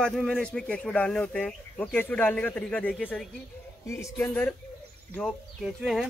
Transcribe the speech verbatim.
बाद में मैंने इसमें केचुए डालने होते हैं। वो केचुए डालने का तरीका देखिए सर कि, कि इसके अंदर जो केचुए हैं